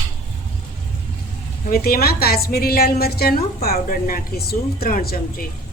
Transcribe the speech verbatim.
હવે તેમાં કાશ્મીરી લાલ મરચાંનો પાવડર નાખીશું ત્રણ ચમચી.